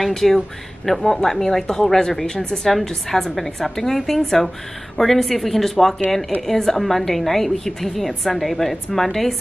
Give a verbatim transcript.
trying to, and it won't let me, like the whole reservation system just hasn't been accepting anything. So we're gonna see if we can just walk in. It is a Monday night. We keep thinking it's Sunday, but it's Monday.